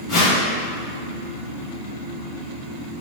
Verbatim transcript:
(no speech)